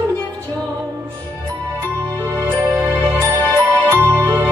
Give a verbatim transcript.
mnie wciąż.